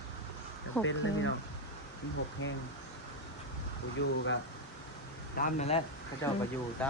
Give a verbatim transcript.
เป็นเลยพี่น้องหกแห้งอยู่กับตามนั่นแหละเขาเจ้าก็อยู่ตาม